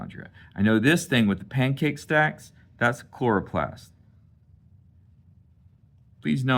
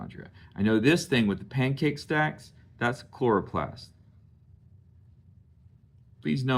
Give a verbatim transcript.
I know this thing with the pancake stacks, that's chloroplast. Please note